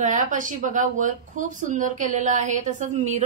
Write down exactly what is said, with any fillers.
गळ्यापाशी बघा वर्क खूप सुंदर केलेलं आहे, तसंच मिरर